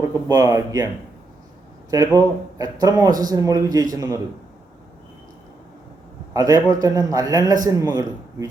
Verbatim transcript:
അവർക്ക് ഭാഗ്യമാണ്. ചിലപ്പോൾ എത്ര മോശം സിനിമകൾ വിജയിച്ചിട്ടുണ്ടെന്നത്. അതേപോലെ തന്നെ നല്ല നല്ല സിനിമകൾ